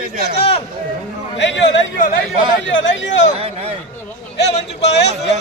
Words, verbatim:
લઈ ગયો લઈ ગયો લઈ ગયો લઈ ગયો લઈ ગયો એ મંજુભાઈ